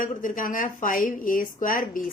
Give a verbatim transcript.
கொடுத்திருக்காங்க five a square b